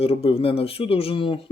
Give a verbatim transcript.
робив не на всю довжину.